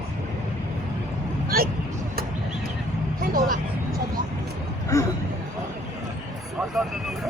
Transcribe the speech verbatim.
哎，聽到啦，上咗。